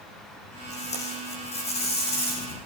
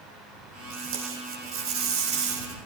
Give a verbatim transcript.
(no speech)